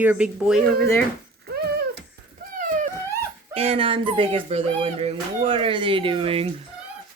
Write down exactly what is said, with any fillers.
You're a big boy over there. And I'm the biggest brother wondering, what are they doing?